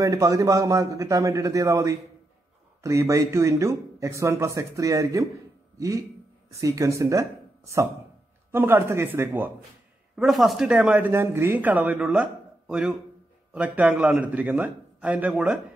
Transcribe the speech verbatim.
വേണ്ടി പകുതി ഭാഗം കിട്ടാൻ വേണ്ടിയിട്ട് എന്ത് ചെയ്താൽ മതി? Three by two into X one plus X three ആയിരിക്കും ഈ സീക്വൻസിന്റെ സം. നമുക്ക് അടുത്ത കേസിലേക്ക് പോവാം. ഇവിടെ ഫസ്റ്റ് ടേം ആയിട്ട് ഞാൻ ഗ്രീൻ കളറിലുള്ള ഒരു റെക്ടാങ്കിൾ ആണ് എടുത്തിരിക്കുന്നത്. അതിൻ്റെ കൂടെ